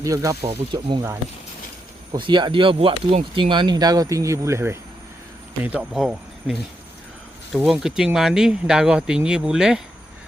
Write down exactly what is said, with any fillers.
Dia gapo pucuk munga ni. Kau siap dia buat turun kecing manis darah tinggi boleh weh. Ni tak apa. Ni. Turun kecing manis darah tinggi boleh.